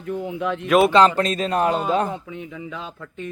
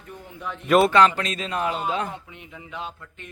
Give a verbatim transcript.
ਜੋ ਹੁੰਦਾ ਜੀ ਜੋ ਕੰਪਨੀ ਦੇ ਨਾਲ ਆਉਂਦਾ ਕੰਪਨੀ ਡੰਡਾ ਫੱਟੀ